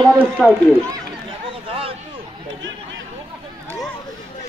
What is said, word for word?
strike rate.